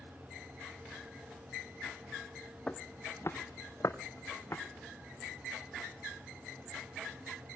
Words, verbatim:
(no speech)